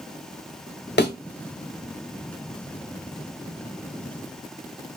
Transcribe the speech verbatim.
(no speech)